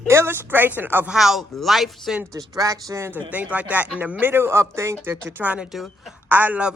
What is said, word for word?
illustration of how life sends distractions and things like that in the middle of things that you're trying to do. I love it.